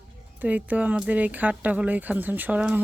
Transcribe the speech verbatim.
তো এই তো আমাদের এই খাটটা হলো এখান থেকে সরানো